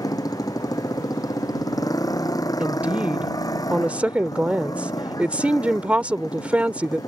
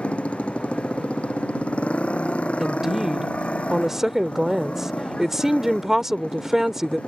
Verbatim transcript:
Indeed, on a second glance, it seemed impossible to fancy that